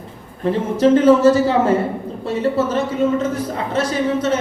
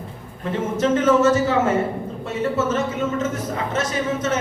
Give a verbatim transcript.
म्हणजे मुचंडी लोंगाचे काम आहे तर पहिले पंधरा किलोमीटर अठराशे एम एमचा